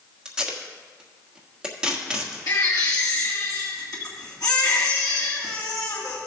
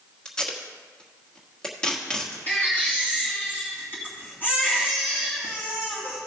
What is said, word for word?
(no speech)